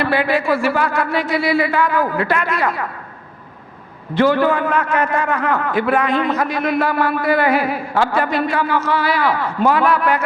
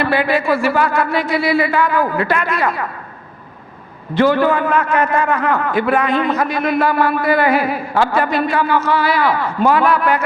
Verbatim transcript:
बेटे को ज़िबा करने के लिए लिटा दो, लिटा दिया। जो जो अल्लाह कहता रहा, इब्राहिम खलीलुल्लाह मानते रहे। अब जब इनका मौका आया, मौला